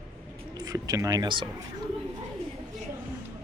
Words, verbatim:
fifty-nine S O.